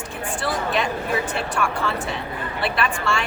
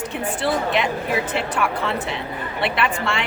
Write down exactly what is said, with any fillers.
can still get your TikTok content. Like, that's my